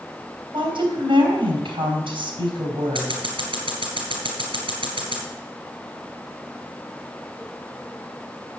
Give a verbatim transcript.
Why did Marion come to speak a word?